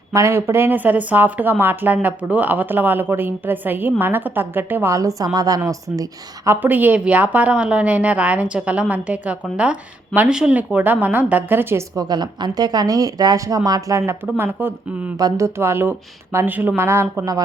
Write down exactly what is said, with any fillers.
మనం ఎప్పుడైనా సరే సాఫ్ట్గా మాట్లాడినప్పుడు అవతల వాళ్ళు కూడా ఇంప్రెస్ అయ్యి మనకు తగ్గట్టే వాళ్ళు సమాధానం వస్తుంది. అప్పుడు ఏ వ్యాపారంలోనైనా రాణించగలం. అంతేకాకుండా మనుషుల్ని కూడా మనం దగ్గర చేసుకోగలం. అంతేకాని ర్యాష్గా మాట్లాడినప్పుడు మనకు బంధుత్వాలు, మనుషులు మన అనుకున్న